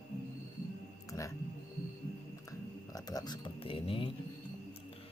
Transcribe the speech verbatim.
Nah, tegak-tegak seperti ini.